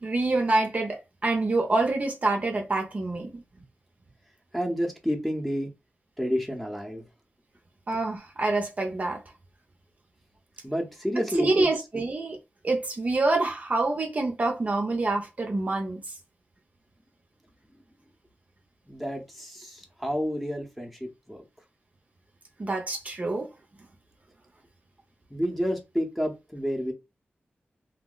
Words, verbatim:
reunited and you already started attacking me. I'm just keeping the tradition alive. Oh, I respect that. But But seriously, it's seriously, it's weird how we can talk normally after months. that's how real friendship work. That's true. We just pick up where we